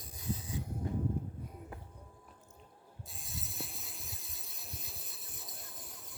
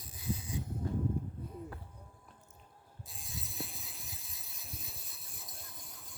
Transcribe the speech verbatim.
(no speech)